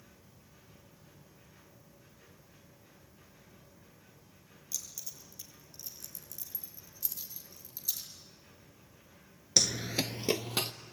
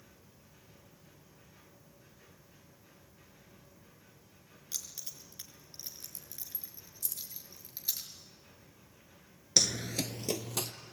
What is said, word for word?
(no speech)